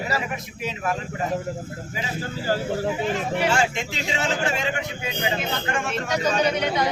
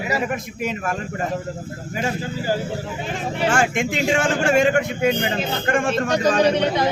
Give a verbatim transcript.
Shift చేయండి వాళ్ళని కూడా మేడం. టెన్త్ ఇంటర్ వాళ్ళని కూడా వేరే కూడా షిఫ్ట్ చేయండి మేడం. అక్కడ మాత్రం